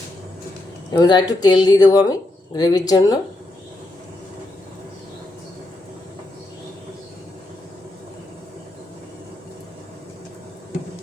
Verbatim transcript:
এবার একটু তেল দিয়ে দেবো আমি গ্রেভির জন্য।